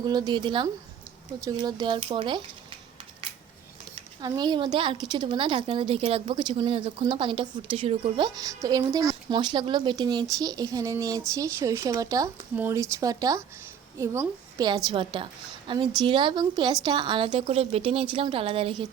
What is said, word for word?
গুলো দিয়ে দিলাম। কচুগুলো দেওয়ার পরে আমি এর মধ্যে আর কিছু দেবো না, ঢাকনাটা ঢেকে রাখবো কিছুক্ষণে, যতক্ষণ না পানিটা ফুটতে শুরু করবে। তো এর মধ্যে মশলাগুলো বেটে নিয়েছি। এখানে নিয়েছি সরিষা বাটা, মরিচ বাটা এবং পেঁয়াজ বাটা। আমি জিরা এবং পেঁয়াজটা আলাদা করে বেটে নিয়েছিলাম, ওটা আলাদা রেখে